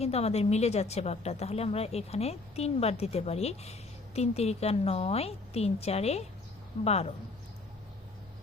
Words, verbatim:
কিন্তু আমাদের মিলে যাচ্ছে ভাগটা, তাহলে আমরা এখানে তিনবার দিতে পারি। তিন তিরিকা নয়, তিন চারে বারো।